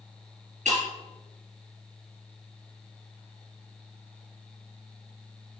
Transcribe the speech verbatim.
(no speech)